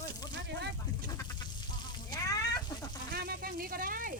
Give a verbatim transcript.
มาดิเฮ้ยมามาข้างนี้ก็ได้